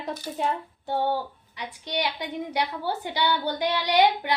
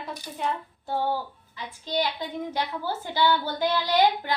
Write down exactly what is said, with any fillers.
করতে চাও। তো আজকে একটা জিনিস দেখাবো, সেটা বলতে গেলে